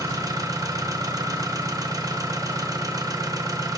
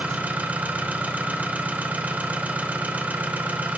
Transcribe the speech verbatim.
(no speech)